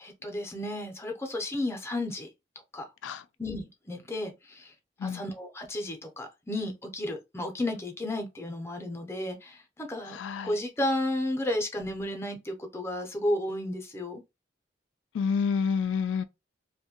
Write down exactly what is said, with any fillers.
えっとですね、それこそ深夜さんじとかあ。に寝て、うん。朝のはちじとかに起きる、ま、起きなきゃいけないっていうのもあるので、なんかごはい。じかんぐらいしか眠れないっていうことがすごい多いんですよ。うんうんうんうん。